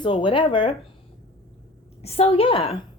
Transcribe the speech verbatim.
or whatever. So yeah,